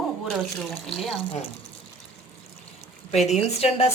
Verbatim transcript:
ஊற வச்சுருவோம் இல்லையா. இப்போ இது இன்ஸ்டண்ட்டாக